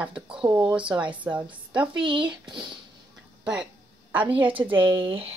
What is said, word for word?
After cold, so I sung Stuffy. But I'm here today